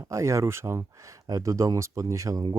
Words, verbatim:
a ja ruszam do domu z podniesioną głową.